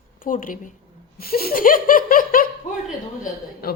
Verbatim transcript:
फूट रही भाई फूट रहे दोनों ज्यादा